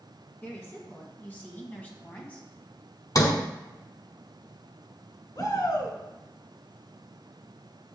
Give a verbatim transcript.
Very simple, you see, Nurse Florence.